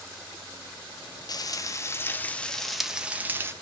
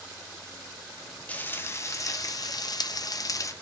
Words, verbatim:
(no speech)